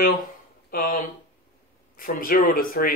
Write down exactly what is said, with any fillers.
Well, um, from zero to three